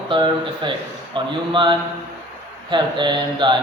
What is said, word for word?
long-term effect on human health and uh,